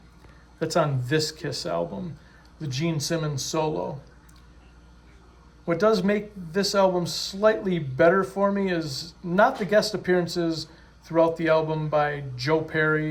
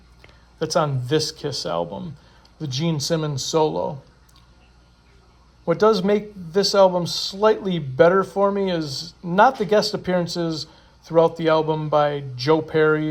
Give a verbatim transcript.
that's on this Kiss album, the Gene Simmons solo. What does make this album slightly better for me is not the guest appearances throughout the album by Joe Perry